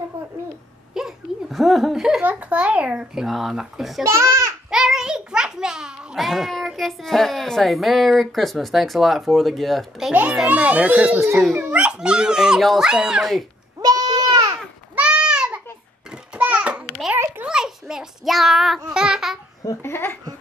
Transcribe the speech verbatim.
about me? Yeah, you. What Claire? No, not Claire. Merry Christmas! Merry Christmas! Say, say Merry Christmas. Thanks a lot for the gift. Thank you so much. Merry Christmas to you and y'all's family. Merry Christmas, y'all.